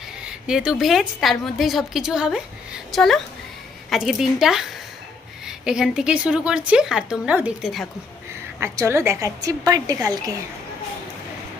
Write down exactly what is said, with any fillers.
যেহেতু ভেজ তার মধ্যেই সব কিছু হবে। চলো আজকে দিনটা এখান থেকেই শুরু করছি, আর তোমরাও দেখতে থাকো। আর চলো দেখাচ্ছি বার্থডে কালকে।